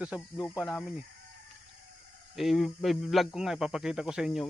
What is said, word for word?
sa lupa namin eh. Eh, may vlog ko nga, ipapakita ko sa inyo.